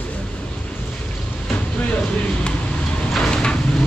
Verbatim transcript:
对呀，对。